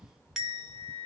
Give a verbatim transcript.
(no speech)